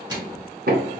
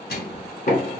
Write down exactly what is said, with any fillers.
(no speech)